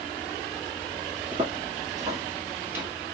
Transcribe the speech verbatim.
(no speech)